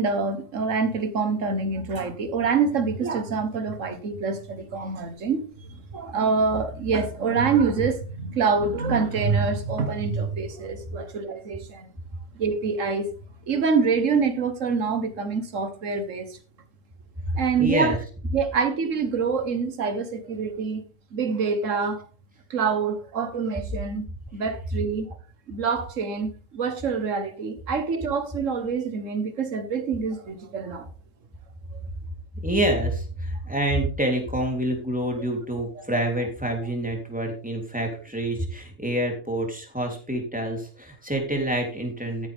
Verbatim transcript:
uh, Oran Telecom turning into I T. Oran is the biggest example of I T plus telecom merging. Uh, yes, Oran uses cloud containers, open interfaces, virtualization, A P Is. Even radio networks are now becoming software based. And yeah, Yes, yeah, I T will grow in cybersecurity, big data, cloud, automation, Web three, blockchain, virtual reality. I T jobs will always remain because everything is digital now. yes, and telecom will grow due to private five G network in factories, airports, hospitals, satellite internet